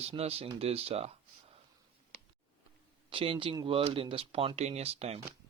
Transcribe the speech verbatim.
business in this uh, changing world in the spontaneous time.